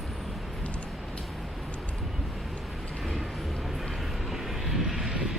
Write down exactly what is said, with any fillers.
(no speech)